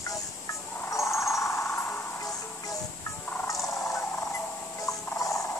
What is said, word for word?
(no speech)